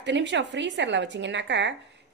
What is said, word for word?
பத்து நிமிஷம் ஃப்ரீசர்ல வச்சீங்கன்னாக்கா